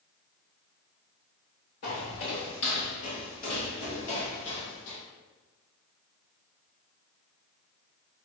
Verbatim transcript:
(no speech)